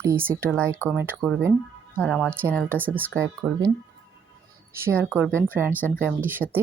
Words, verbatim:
Please একটা like comment করবেন আর আমার চ্যানেলটা সাবস্ক্রাইব করবেন, শেয়ার করবেন ফ্রেন্ডস অ্যান্ড ফ্যামিলির সাথে।